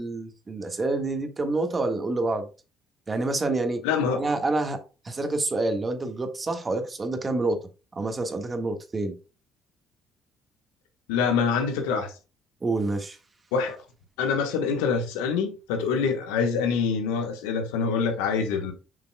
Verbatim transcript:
الأسئلة دي دي بكام نقطة ولا نقول لبعض؟ يعني مثلا يعني لا ما هو أنا أنا ه- هسألك السؤال، لو أنت جاوبت صح هقول لك السؤال ده كام نقطة، أو مثلا السؤال ده كام نقطتين. لا ما انا عندي فكره احسن. قول ماشي. واحد، انا مثلا انت اللي هتسالني فتقول لي عايز اني نوع اسئله، فانا اقول لك عايز